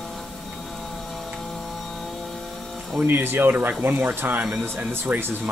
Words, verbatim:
All we need is Yellow to wreck one more time, and this and this race is mine.